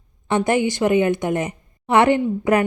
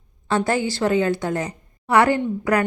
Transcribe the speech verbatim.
ಅಂತ ಈಶ್ವರಿ ಹೇಳ್ತಾಳೆ. Foreign brand